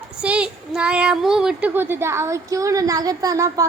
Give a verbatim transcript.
சரி நான் என் மூ விட்டு கொடுத்துட்டேன். அவன் கியூன்னு நகர்த்தானா